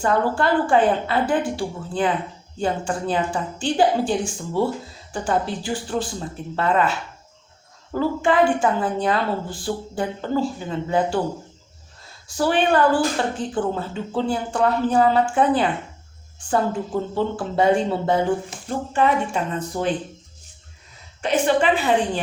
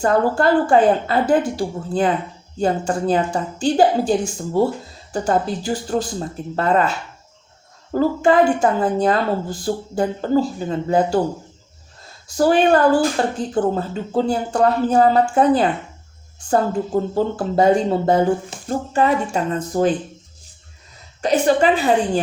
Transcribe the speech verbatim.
luka-luka yang ada di tubuhnya yang ternyata tidak menjadi sembuh tetapi justru semakin parah. Luka di tangannya membusuk dan penuh dengan belatung. Zoe lalu pergi ke rumah dukun yang telah menyelamatkannya. Sang dukun pun kembali membalut luka di tangan Zoe. Keesokan harinya,